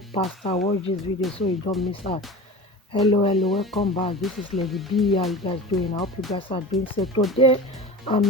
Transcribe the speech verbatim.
Pastor, watch this video so you don't miss out. Hello, hello, welcome back. This is Lady B. How you guys doing? I hope you guys are doing safe today. I'm